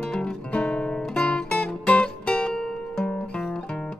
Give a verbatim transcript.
(no speech)